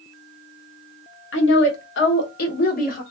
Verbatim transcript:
I know it. Oh, it will be hard.